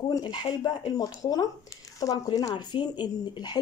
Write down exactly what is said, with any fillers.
هتكون الحلبة المطحونة. طبعا كلنا عارفين ان الحلبة